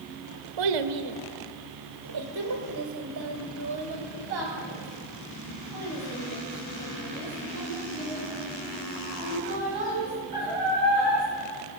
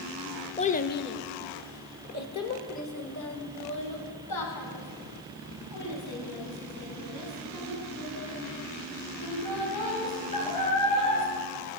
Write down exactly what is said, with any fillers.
Hola, miren. Estamos presentando los pájaros.